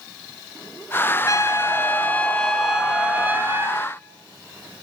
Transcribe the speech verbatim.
(no speech)